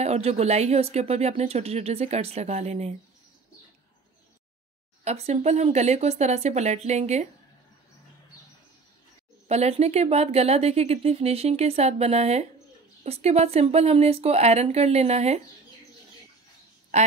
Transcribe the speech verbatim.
और जो गोलाई है उसके ऊपर भी अपने छोटे छोटे से कट्स लगा लेने हैं। अब सिंपल हम गले को इस तरह से पलट लेंगे। पलटने के बाद गला देखिए कितनी फिनिशिंग के साथ बना है। उसके बाद सिंपल हमने इसको आयरन कर लेना है।